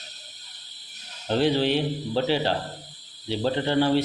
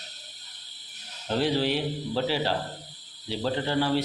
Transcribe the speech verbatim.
હવે જોઈએ બટેટા. જે બટેટાના